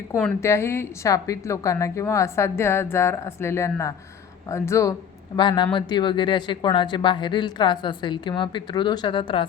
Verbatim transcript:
कोणत्याही शापित लोकांना किंवा असाध्य आजार असलेल्यांना, जो भानामती वगैरे असे कोणाचे बाहेरील त्रास असेल किंवा पितृदोषाचा त्रास